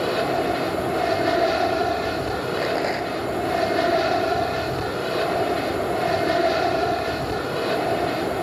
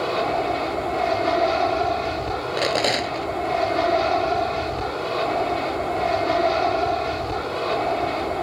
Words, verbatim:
(no speech)